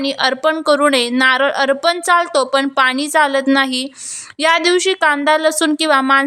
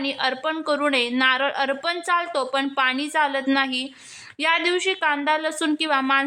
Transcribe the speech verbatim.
पाणी अर्पण करू नये. नारळ अर्पण चालतो पण पाणी चालत नाही. या दिवशी कांदा, लसूण किंवा मांस